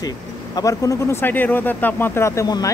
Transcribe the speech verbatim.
আবার কোনো কোনো সাইডে রোদের তাপমাত্রা তেমন নাই।